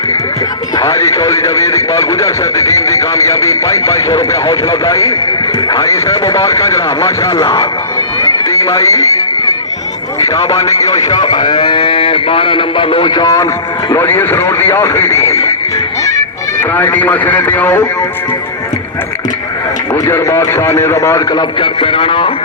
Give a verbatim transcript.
हाजी चौधरी जावेद इकबाल गुजर साहब की टीम की कामयाबी पाँच पाँच सौ रुपया हौसला अफजाई। हाजी साहब मुबारक जनाब माशाअल्लाह टीम आई शाबानी की शाब बारह नंबर लो चांस लो जी इस रोड की आखिरी टीम त्राई टीम सिरे ते आओ गुजर बादशाह निजाबाद क्लब चक पैराना।